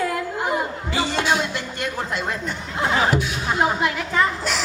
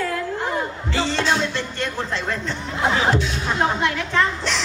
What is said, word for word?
ดีนะไม่เป็นเจ๊คนใส่แว่นหลบหน่อยนะจ๊ะ